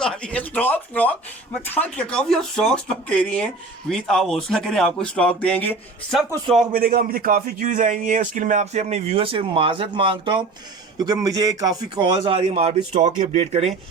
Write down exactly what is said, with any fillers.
तालियां stock stock मैं थक गया, काफी आप स्टॉक स्टॉक कह रही हैं। वीत आप हौसला करें, आपको स्टॉक देंगे, सबको स्टॉक मिलेगा। मुझे काफी चीज आई है, उसके लिए मैं आपसे अपने व्यूअर से माजरत मांगता हूँ क्योंकि मुझे काफ़ी कॉल्स आ रही है हमारे भी स्टॉक की अपडेट करें।